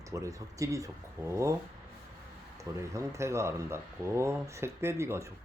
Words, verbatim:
돌의 석질이 좋고 돌의 형태가 아름답고 색대비가 좋고